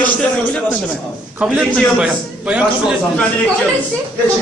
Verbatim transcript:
kabul etmedi mi? Kabul etmedi mi bayan? Bayan kabul etmedi.